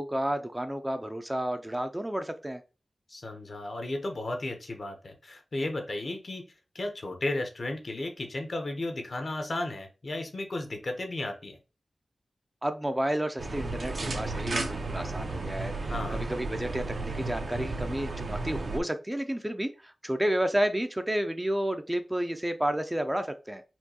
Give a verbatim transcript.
का, दुकानों का भरोसा और जुड़ाव दोनों बढ़ सकते हैं। समझा और ये तो बहुत ही अच्छी बात है। तो ये बताइए कि क्या छोटे रेस्टोरेंट के लिए किचन का वीडियो दिखाना आसान है या इसमें कुछ दिक्कतें भी आती हैं? अब मोबाइल और सस्ती इंटरनेट सेवा से ये बिल्कुल आसान हो गया है। हाँ, कभी-कभी बजट या तकनीकी जानकारी की कमी एक चुनौती हो सकती है, लेकिन फिर भी छोटे व्यवसाय भी छोटे वीडियो और क्लिप जैसे पारदर्शिता बढ़ा सकते हैं।